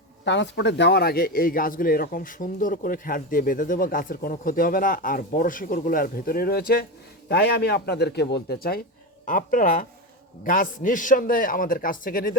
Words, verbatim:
ট্রান্সপোর্টে দেওয়ার আগে এই গাছগুলো এরকম সুন্দর করে খ্যাট দিয়ে বেঁধে দেবো, গাছের কোনো ক্ষতি হবে না। আর বড় শিকড়গুলো আর ভেতরে রয়েছে, তাই আমি আপনাদেরকে বলতে চাই আপনারা গাছ নিঃসন্দেহে আমাদের কাছ থেকে নিতে